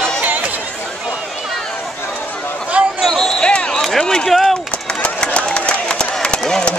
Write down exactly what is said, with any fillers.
There we go.